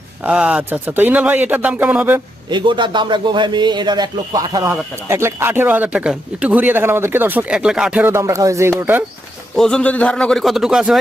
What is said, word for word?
আচ্ছা আচ্ছা, তো ইনাল ভাই এটার দাম কেমন হবে? এই গোটার দাম রাখবো ভাই আমি এটার এক লক্ষ আঠারো হাজার টাকা। এক লাখ আঠেরো হাজার টাকা। একটু ঘুরিয়ে দেখান আমাদেরকে দর্শক, এক লাখ আঠেরো দাম রাখা হয়েছে এই গোটার। ওজন যদি ধারণা করি কতটুকু আছে ভাই?